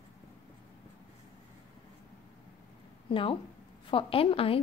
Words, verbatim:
Now for M I